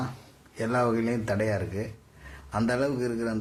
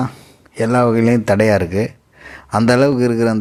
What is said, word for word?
எல்லா வகையிலையும் தடையாக இருக்குது. அந்த அளவுக்கு இருக்கிற